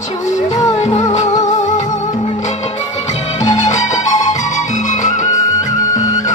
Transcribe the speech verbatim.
চন্দনা